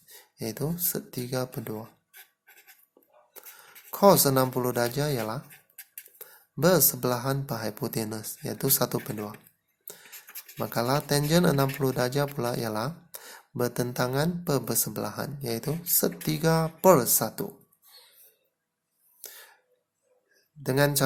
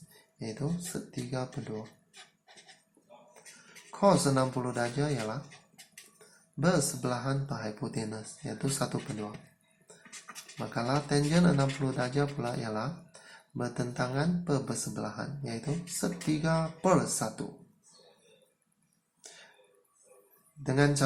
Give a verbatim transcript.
yaitu tiga berdua. Cos enam puluh derajat ialah bersebelahan pada hipotenus, yaitu satu per dua. Maka tangen enam puluh derajat pula ialah bertentangan per bersebelahan, yaitu tiga per satu. Dengan